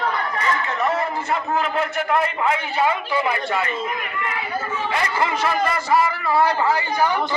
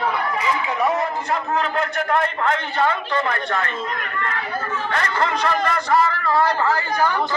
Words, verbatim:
মুসাফর বলছে তাই ভাইজান তোমায় চাই, এই খুন সন্ত্রাস আর নয় ভাইজান।